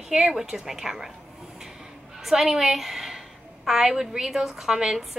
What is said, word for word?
here, which is my camera. So anyway, I would read those comments